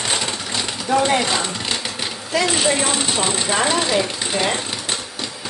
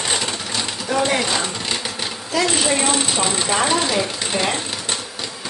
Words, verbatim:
dolegam. Ten, że ją są galarecie,